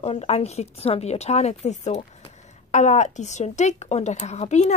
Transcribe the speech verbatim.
Und eigentlich liegt es nur am Biotan, jetzt nicht so. Aber die ist schön dick und der Karabiner